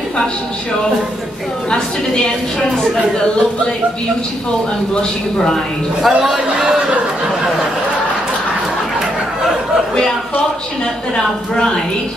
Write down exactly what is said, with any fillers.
Fashion show. I stood at the entrance of the lovely, beautiful and blushing bride. I like you! We are fortunate that our bride